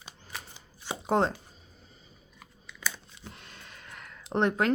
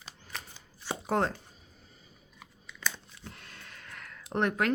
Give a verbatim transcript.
Коли? Липень.